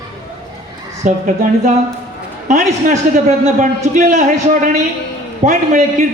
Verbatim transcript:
सर्व करता आणि जा आणि स्मॅश करता प्रयत्न पण चुकलेला आहे शॉट आणि पॉइंट मिळेल.